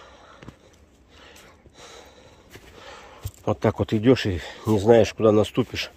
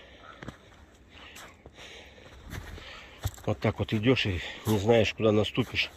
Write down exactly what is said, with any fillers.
Вот так вот идешь и не знаешь, куда наступишь.